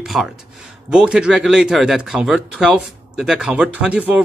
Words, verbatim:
part. Voltage regulator that convert twelve that convert twenty-four